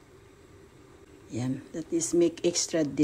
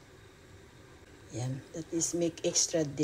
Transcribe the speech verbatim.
Yan. That is make extra deep.